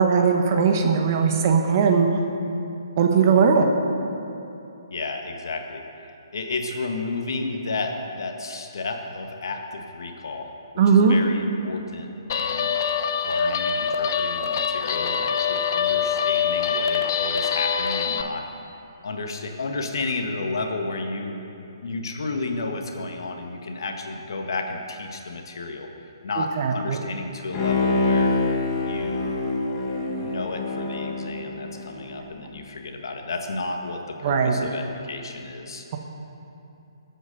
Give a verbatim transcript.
that information to really sink in and for you to learn it. Yeah, exactly. It, it's removing that that step of active recall, which is very Mhm. important in learning and interpreting the material and actually understanding what it what is happening and not understand understanding it at a level where you you truly know what's going on and you can actually go back and teach the material, not Exactly. understanding it to a level where you know it for the exam that's coming up and then you forget about it. That's not what the purpose of Right. education is.